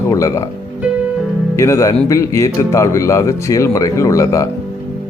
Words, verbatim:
உள்ளதா? எனது அன்பில் ஏற்றத்தாழ்வில்லாத செயல்முறைகள் உள்ளதா?